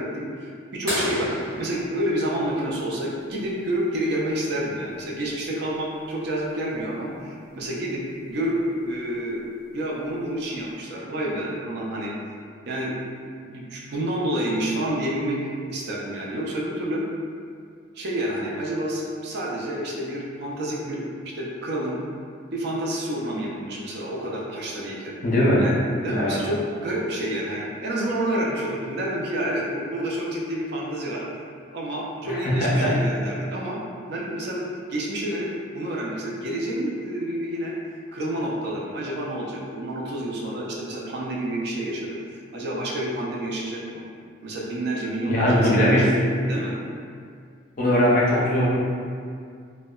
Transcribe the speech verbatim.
Birçok şey var. Mesela böyle bir zaman makinesi olsa gidip görüp geri gelmek isterdim yani. Mesela geçmişte kalmak çok cazip gelmiyor ama mesela gidip görüp eee, ya bunu bunun için yapmışlar. Vay be falan hani yani bundan dolayıymış falan diyebilmek isterdim yani. Yoksa öbür türlü şey yani hani acaba sadece işte bir fantastik bir işte kralın bir fantazisi uğruna mı yapılmış mesela o kadar taşla heykeli. Değil mi? Yani değil mi? Mesela Evet. çok garip bir şey yani. Yani en azından onu öğrenmiş olurdum. Derdim ki ya evet bu- burada çok ciddi bir fantazi var. Ama çok ilginç bir şey yani derdik. Ama ben mesela geçmişe dönüp bunu öğrenmek istedim. Geleceğe dönüp de dediğim gibi yine kırılma noktalarım. Acaba ne olacak? Bundan otuz yıl sonra işte mesela pandemi gibi bir şey yaşadık. Acaba başka bir pandemi yaşayacak mı? Mesela binlerce, milyonlarca Yani bunu insan bilemeyiz. ölecek. Değil mi? Bunu öğrenmek çok zor.